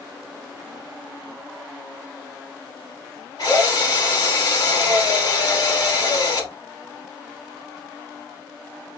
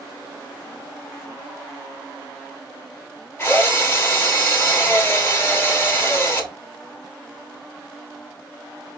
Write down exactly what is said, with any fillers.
(no speech)